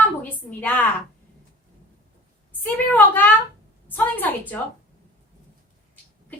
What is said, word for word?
보겠습니다. 시빌워가 선행사겠죠. 그